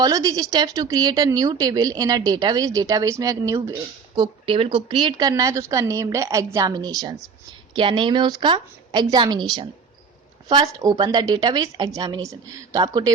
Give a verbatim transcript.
Follow this steps to create a new table in a database. Database में एक new को table को create करना है तो उसका नेम है एग्जामिनेशंस। क्या नेम है उसका? Examination. First open the database examination. तो आपको